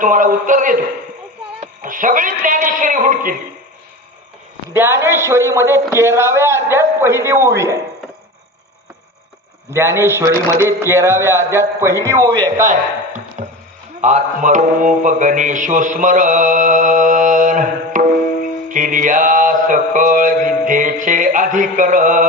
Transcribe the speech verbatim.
तुम्हाला उत्तर देतो. सगळी ज्ञानेश्वरी हुडकीली. ज्ञानेश्वरीमध्ये तेराव्या अध्यायात पहिली ओवी आहे. ज्ञानेश्वरीमध्ये तेराव्या अध्यायात पहिली ओवी आहे. काय? आत्मरूप गणेशो स्मरण केलिया सकळ विद्येचे अधिकरण.